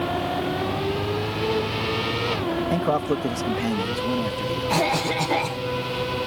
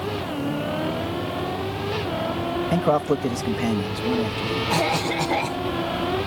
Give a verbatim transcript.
Pencroff looked at his companions, one after the other.